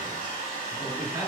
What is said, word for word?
Oke, kita